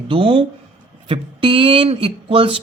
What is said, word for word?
do fifteen equals